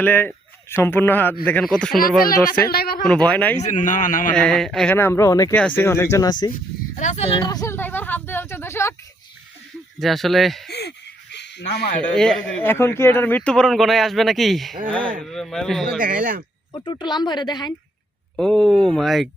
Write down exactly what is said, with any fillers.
সম্পূর্ণ হাত দেখেন কত সুন্দরভাবে ধরছে, কোনো ভয় নাই। এখানে আমরা অনেকে আছি, অনেকজন আছি যে আসলে এখন কি এটার মৃত্যুবরণ গণায় আসবে নাকি? ও মাই